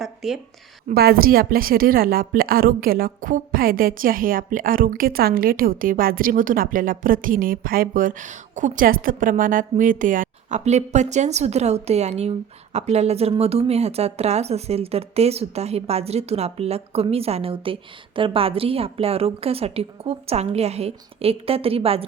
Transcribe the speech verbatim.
टाकते. बाजरी आपल्या शरीराला, आपल्या आरोग्याला खूप फायद्याची आहे. आपले आरोग्य चांगले ठेवते. बाजरीमधून आपल्याला प्रथिने, फायबर खूप जास्त प्रमाणात मिळते. आपले पचन सुधारवते आणि आपल्याला जर मधुमेहाचा त्रास असेल तर ते सुद्धा हे बाजरीतून आपल्याला कमी जाणवते. तर बाजरी ही आपल्या आरोग्यासाठी खूप चांगली आहे. एकदा तरी बाजरी